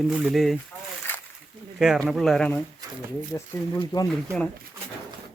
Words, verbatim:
ഇതിൻ്റെ ഉള്ളിൽ കയറുന്ന പിള്ളേരാണ്. ഇവർ ജസ്റ്റ് ഇതിൻ്റെ ഉള്ളിലേക്ക് വന്നിരിക്കുകയാണ്.